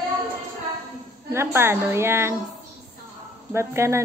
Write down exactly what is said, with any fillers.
Na paano yan? Ba't ka na